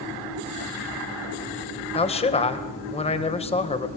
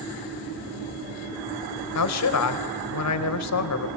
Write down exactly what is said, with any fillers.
How should I, when I never saw her before?